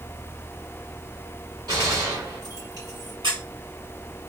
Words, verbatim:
(no speech)